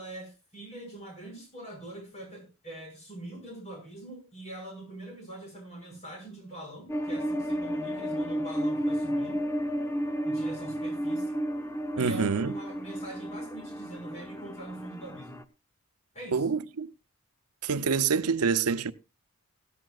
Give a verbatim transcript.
é filha de uma grande exploradora que, foi até, é, que sumiu dentro do abismo, e ela no primeiro episódio recebe uma mensagem de um balão, que é assim que se comunica, eles mandam um balão que vai subir em direção à superfície. Uhum. E é uma mensagem basicamente dizendo: venha me encontrar no fundo do abismo. É isso. Uh, que interessante, interessante.